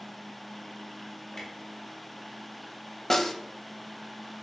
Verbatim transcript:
(no speech)